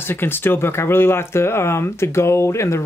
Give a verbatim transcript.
and Steelbook. I really like the um, the gold and the